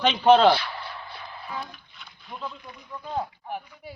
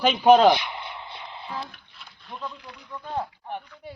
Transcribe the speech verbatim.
Khain para. Buka buka buka.